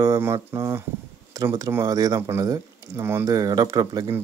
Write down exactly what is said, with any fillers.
மாட்டினா திரும்ப திரும்ப அதே தான் பண்ணுது. நம்ம வந்து அடாப்டர் ப்ளக்இன்